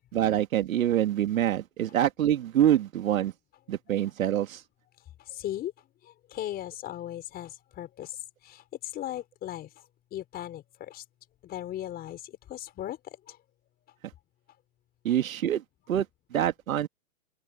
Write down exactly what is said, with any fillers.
but I can even be mad. It's actually good once the pain settles. See? Chaos always has a purpose. It's like life. You panic first, then realize it was worth it. You should put that on.